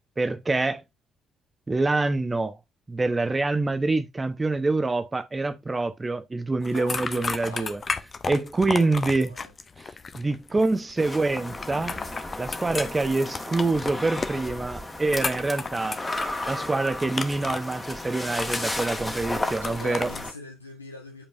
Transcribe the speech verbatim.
perché l'anno del Real Madrid campione d'Europa era proprio il duemilauno duemiladue e quindi di conseguenza la squadra che hai escluso per prima era in realtà la squadra che eliminò il Manchester United da quella competizione, ovvero